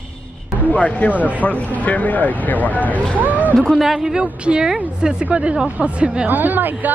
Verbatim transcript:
I came when I first came here, I came one. Donc on est arrivé au pier. C'est quoi déjà en français, merde? Oh my god.